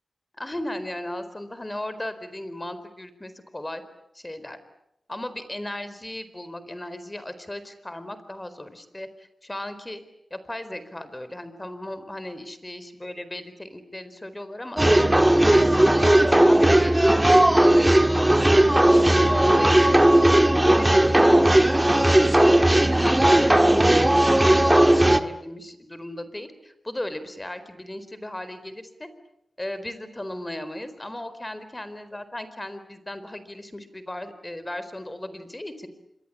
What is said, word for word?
Aynen, yani, aslında, hani, orada dediğin gibi mantık yürütmesi kolay şeyler ama bir enerjiyi bulmak, enerjiyi açığa çıkarmak daha zor. İşte, şu anki yapay zekâ da öyle. Hani, tamam, hani, işleyiş, böyle, belli tekniklerini söylüyorlar ama tamamen bir insan zekâsından besleniyor. Dolayısıyla orada işte verileri kullanmak, eee, insanların beynini kullanmak için evrilmiş durumda değil. Bu da öyle bir şey. Eğer ki bilinçli bir hâle gelirse, eee, biz de tanımlayamayız ama o kendi kendine zaten kendi bizden daha gelişmiş bir var eee, versiyonda olabileceği için